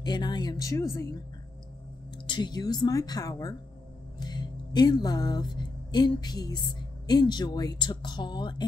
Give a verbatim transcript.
And I am choosing to use my power in love, in peace, in joy to call